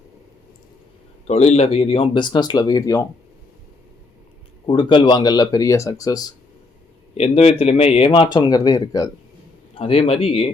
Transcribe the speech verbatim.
தொழிலில் வீரியம், பிஸ்னஸில் வீரியம், கொடுக்கல் வாங்கல்ல பெரிய சக்ஸஸ், எந்த விதத்துலையுமே ஏமாற்றங்கிறதே இருக்காது. அதே மாதிரி